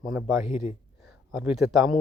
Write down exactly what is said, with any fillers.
মানে বাহিরে, আরবিতে তামু